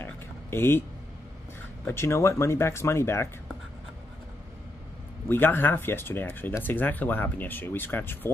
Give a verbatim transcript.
Eight. But you know what? Money back's money back. We got half yesterday, actually. That's exactly what happened yesterday. We scratched four.